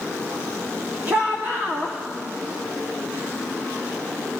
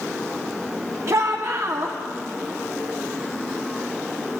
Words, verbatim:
Come on!